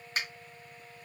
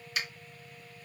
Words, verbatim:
(no speech)